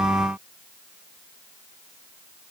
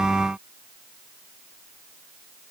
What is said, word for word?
(no speech)